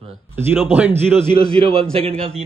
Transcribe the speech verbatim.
zero point zero zero zero one second का scene